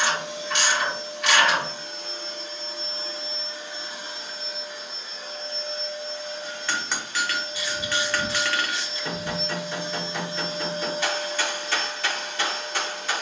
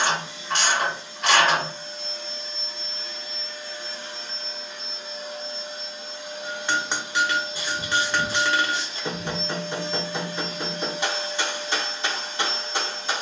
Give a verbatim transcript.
(no speech)